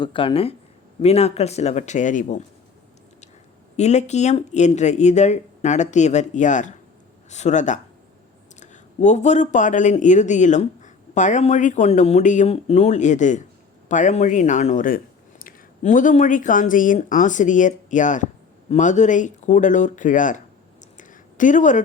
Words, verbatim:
க்கான வினாக்கள் சிலவற்றை அறிவோம். இலக்கியம் என்ற இதழ் நடத்தியவர் யார்? சுரதா. ஒவ்வொரு பாடலின் இறுதியிலும் பழமொழி கொண்டு முடியும் நூல் எது? பழமொழி நானூறு. முதுமொழி காஞ்சியின் ஆசிரியர் யார்? மதுரை கூடலூர் கிழார். திருவருட்